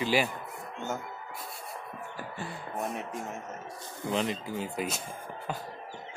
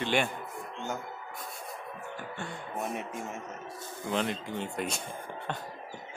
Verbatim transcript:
ले लो one eighty में सही one eighty में सही